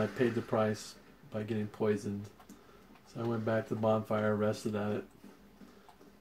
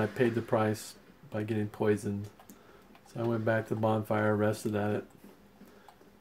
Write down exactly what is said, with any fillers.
I paid the price by getting poisoned. So I went back to the bonfire, rested at it.